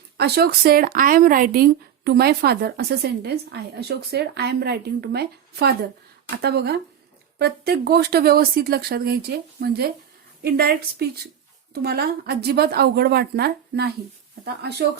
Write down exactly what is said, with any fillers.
Ashok said I am writing to my father असं sentence आहे. Ashok said I am writing to my father. आता बघा प्रत्येक गोष्ट व्यवस्थित लक्षात घ्यायची म्हणजे इनडायरेक्ट स्पीच तुम्हाला अजिबात अवघड वाटणार नाही. आता अशोक